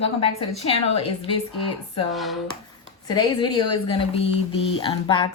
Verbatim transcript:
Welcome back to the channel. It's Biscuit. So today's video is gonna be the unboxing